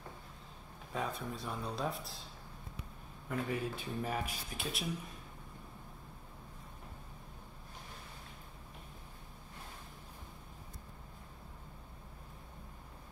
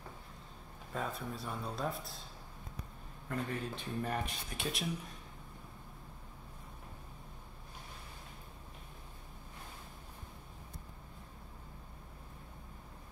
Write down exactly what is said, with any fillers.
The bathroom is on the left, renovated to match the kitchen.